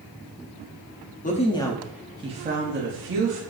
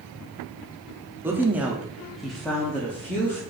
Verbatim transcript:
Looking out, he found that a few